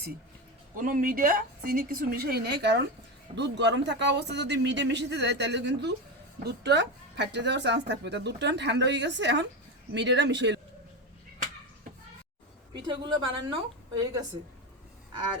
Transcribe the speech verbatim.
কোনো মিডে চিনি কিছু মিশাই নেই, কারণ দুধ গরম থাকা অবস্থা যদি মিডে মিশিতে যায় তাহলে কিন্তু দুধটা ফাটতে যাওয়ার চান্স থাকবে। তা দুধটা ঠান্ডা হয়ে গেছে, এখন মিডেটা মিশিয়ে পিঠাগুলো বানানো হয়ে গেছে। আর